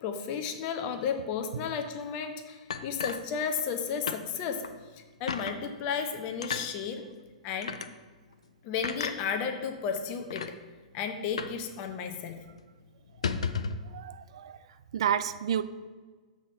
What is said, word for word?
professional or their personal achievements, it's such as such a success and multiplies when you share and when we order to pursue it and take it on myself. That's beautiful.